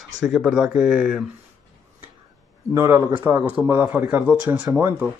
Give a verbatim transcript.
Sí que es verdad que no era lo que estaba acostumbrada a fabricar Dodge en ese momento.